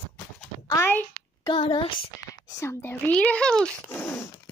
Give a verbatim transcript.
I got us some Doritos.